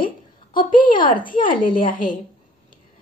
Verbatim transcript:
अपेयार्थी आलेले आहे.